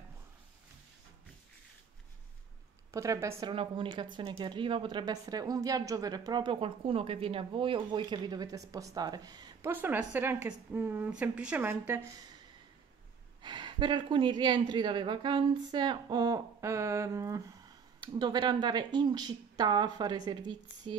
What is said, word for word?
Potrebbe essere una comunicazione che arriva, potrebbe essere un viaggio vero e proprio, qualcuno che viene a voi o voi che vi dovete spostare. Possono essere anche mh, semplicemente per alcuni rientri dalle vacanze o ehm, dover andare in città a fare servizi